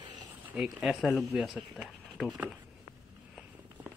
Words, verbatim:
एक ऐसा लुक भी आ सकता है टोटल।